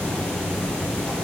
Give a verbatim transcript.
(no speech)